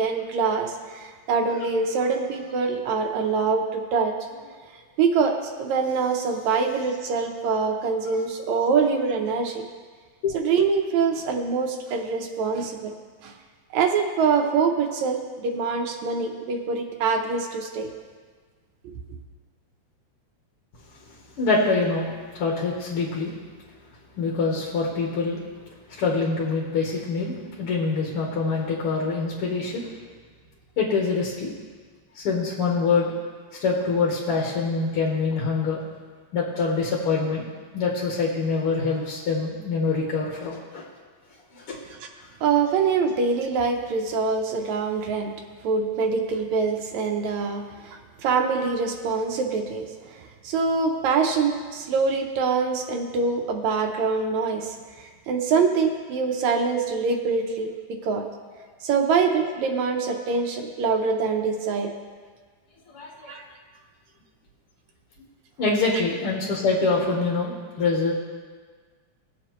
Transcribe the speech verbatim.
and glass that only certain people are allowed to touch. Because when uh, survival itself uh, consumes all your energy, so dreaming feels almost irresponsible, as if uh, hope itself demands money before it agrees to stay. That uh, you know thought hits deeply because for people struggling to meet basic need, dreaming is not romantic or inspiration. It is risky, since one word step towards passion can mean hunger, depth, or disappointment that society never helps them, you know, recover from. Uh, when your daily life revolves around rent, food, medical bills, and uh, family responsibilities, so passion slowly turns into a background noise and something you silence deliberately because survival demands attention louder than desire. Exactly, and society often, you know, pressure